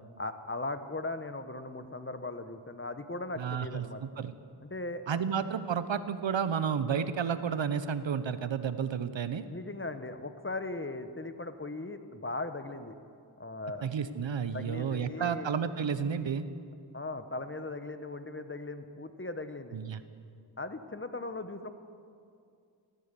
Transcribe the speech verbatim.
అలా కూడా నేను ఒక రెండు, మూడు సందర్భాల్లో చూసాను. అది కూడా నాకు ఆహా! తెలీదనమాట. సూపర్. అంటే అది మాత్రం పొరపాటున కూడా మనం బయటికెళ్ళకూడదు అనేసి అంటూ ఉంటారు కదా! దెబ్బలు తగులుతాయని. నిజంగా అండి. ఒకసారి తెలియకుండా పొయ్యి బాగా తగిలింది. ఆహ్, తగిలేసిందా? అయ్యో! తగిలింది. ఎక్కడ తల మీద తగిలేసిందేంటి? ఆ! తల మీద తగిలింది, ఒంటి మీద తగిలింది, పూర్తిగా తగిలింది. యాహ్! అది చిన్నతనంలో చూసినప్పుడు